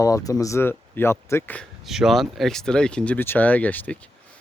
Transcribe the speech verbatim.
Kahvaltımızı yaptık. Şu an ekstra ikinci bir çaya geçtik.